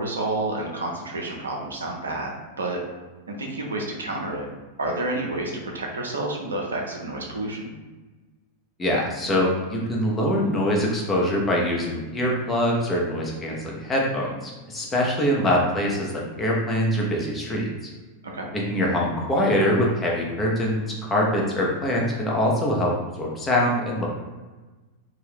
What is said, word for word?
Cortisol and concentration problems sound bad, but in thinking of ways to counter it, are there any ways to protect ourselves from the effects of noise pollution? Yeah, so you can lower noise exposure by using earplugs or noise canceling headphones, especially in loud places like airplanes or busy streets. Okay. Making your home quieter with heavy curtains, carpets, or plants can also help absorb sound and lower.